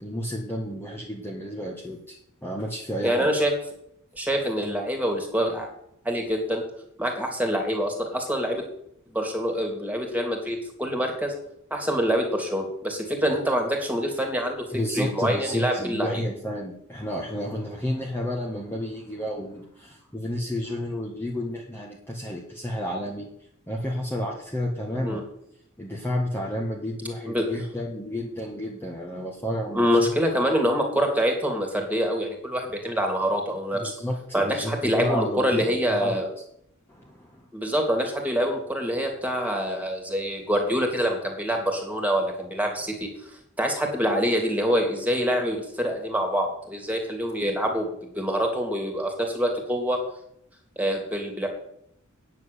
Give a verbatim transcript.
الموسم ده وحش جدا بالنسبه لانشيلوتي، ما عملش فيه اي يعني انا حاجه. شايف شايف ان اللعيبه والسكواد عالي جدا. معاك احسن لعيبه، اصلا اصلا لعيبه برشلونه، لعيبه ريال مدريد في كل مركز احسن من لعيبه برشلونه، بس الفكره ان انت ما عندكش مدير فني عنده فكر بالظبط معين يلعب بالظبط، بيه دي اللعيبه. حقيقة فعلا. احنا احنا كنا فاكرين ان احنا بقى لما مبابي يجي بقى و- وفينيسيوس جونيور ورودريجو ان احنا هنكتسح الاكتساح العالمي، ولكن حصل العكس كده تماما. مم. الدفاع بتاع ريال مدريد وحش ب- جدا جدا جدا، انا بتفرج على الماتشات. المشكله كمان ان هم الكره بتاعتهم فرديه قوي، يعني كل واحد بيعتمد على مهاراته او نفسه. بالظبط ما عندكش بالظبط، حد يلعبهم بيلعب الكره اللي هي بالمهارات. بالظبط، ما عندكش حد يلعبهم الكره اللي هي بتاع زي جوارديولا كده لما كان بيلعب برشلونه ولا كان بيلعب السيتي. انت عايز حد بالعاليه دي، اللي هو ازاي يلعب الفرقه دي مع بعض، ازاي يخليهم يلعبوا بمهاراتهم ويبقى في نفس الوقت قوه، آه، بال-